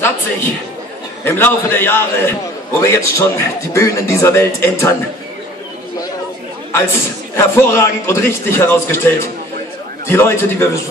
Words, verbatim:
Es hat sich im Laufe der Jahre, wo wir jetzt schon die Bühnen dieser Welt entern, als hervorragend und richtig herausgestellt, die Leute, die wir